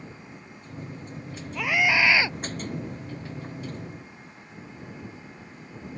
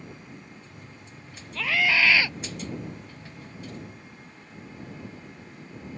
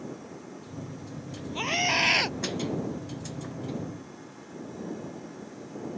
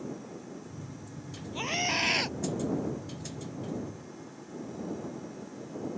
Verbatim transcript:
Ah!